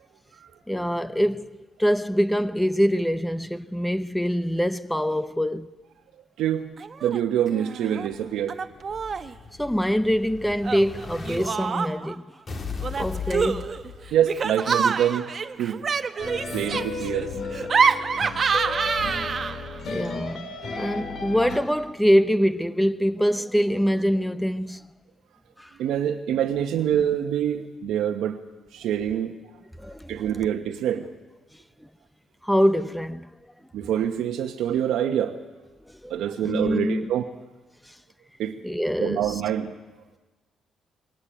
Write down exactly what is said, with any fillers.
Yeah, if trust become easy, relationship may feel less powerful. True, I'm the not beauty a of mystery will girl. I'm disappear. a boy. So mind reading can take Oh, away you some magic are? Well, that's of life. good. Yes, Because life may I'm become too incredibly plain to fear. sexy. Yeah. And what about creativity? Will people still imagine new things? Imagine, imagination will be there, but sharing it will be a different. How different? Before we finish a story or idea, others will already Hmm. know it on our Yes. mind.